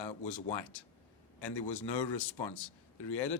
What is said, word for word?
uh, was white, and there was no response. The reality